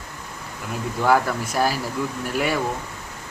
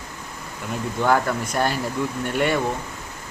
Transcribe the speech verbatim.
તમે કીધું આ તમે શાહીને દૂધને લેવો